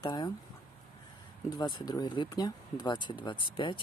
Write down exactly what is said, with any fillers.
Вітаю! двадцять друге липня двадцять двадцять п'ять.